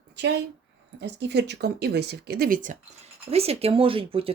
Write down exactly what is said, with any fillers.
чай з кефірчиком і висівки. Дивіться, висівки можуть бути